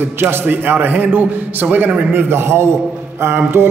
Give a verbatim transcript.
with just the outer handle. So we're going to remove the whole um, door